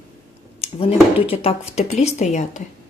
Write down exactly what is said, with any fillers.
Вони будуть отак в теплі стояти.